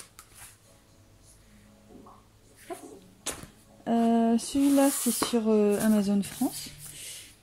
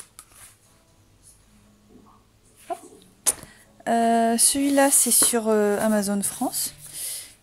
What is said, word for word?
Euh, celui-là, c'est sur euh, Amazon France.